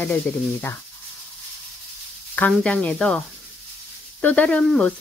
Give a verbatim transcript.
알려드립니다. 강장에도 또 다른 모습